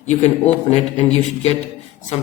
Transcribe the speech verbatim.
you can open it and you should get some